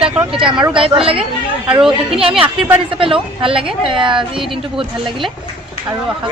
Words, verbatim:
কৰক তেতিয়া আমাৰো গাই ভাল লাগে আৰু সেইখিনি আমি আশীৰ্বাদ হিচাপে লওঁ ভাল লাগে আজি দিনটো বহুত ভাল লাগিলে আৰু